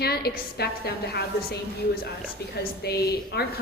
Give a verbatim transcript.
can't expect them to have the same view as us because they aren't